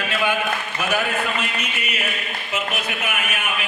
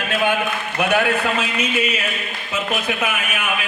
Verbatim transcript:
ધન્યવાદ. વધારે સમય નહીં લઈએ, પરતોષતા અહીંયા આવે